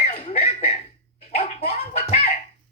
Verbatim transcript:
living. What's wrong with that?